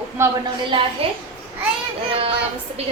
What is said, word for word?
उपमा बनवलेला आहे. तर मस्तपैकी